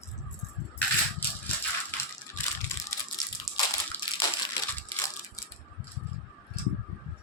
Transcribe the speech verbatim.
(no speech)